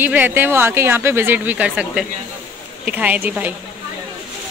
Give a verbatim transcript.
रहते हैं वो आके यहाँ पे विजिट भी कर सकते हैं। दिखाएं जी भाई।